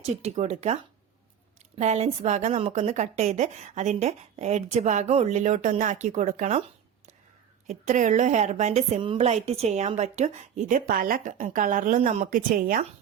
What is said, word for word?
ചുറ്റി കൊടുക്കുക. ബാലൻസ് ഭാഗം നമുക്കൊന്ന് കട്ട് ചെയ്ത് അതിൻ്റെ എഡ്ജ് ഭാഗം ഉള്ളിലോട്ടൊന്ന് ആക്കി കൊടുക്കണം. ഇത്രയേ ഉള്ളൂ. ഹെയർ ബാൻഡ് സിമ്പിളായിട്ട് ചെയ്യാൻ പറ്റും. ഇത് പല കളറിലും നമുക്ക് ചെയ്യാം.